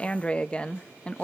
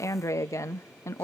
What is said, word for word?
Andre again.